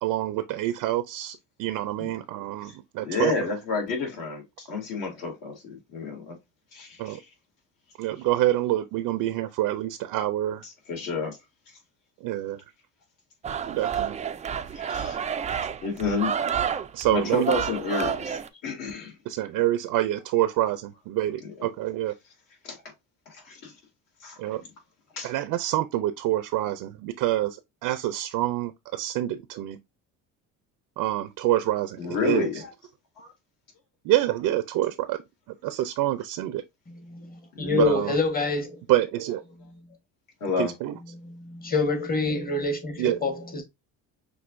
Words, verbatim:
along with the eighth house. You know what I mean? Um, that twelfth. Yeah, that's where I get it from. I don't see one twelfth house. Oh, yeah, go ahead and look. We're gonna be here for at least an hour. For sure. Yeah. Definitely. Mm-hmm. So my twelfth house in Aries. It's in Aries. Oh yeah, Taurus rising, Vedic. Okay, yeah. Yeah. And that, that's something with Taurus rising because that's a strong ascendant to me. Um, Taurus rising. Really? Is. Yeah, yeah, Taurus rising. That's a strong ascendant. Yo, but, um, hello guys. But it's a hello. Peace, peace. Geometry relationship yeah. of this.